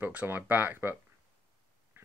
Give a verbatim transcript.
books on my back, but